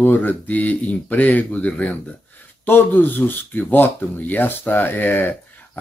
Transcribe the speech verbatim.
de emprego, de renda. Todos os que votam, e esta é